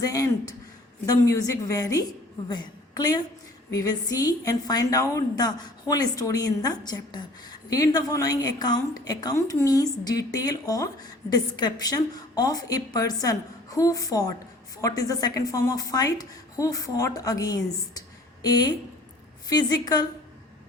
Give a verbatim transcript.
present the music very well. Clear? We will see and find out the whole story in the chapter. Read the following account. Account means detail or description of a person who fought. Fought is the second form of fight. Who fought against a physical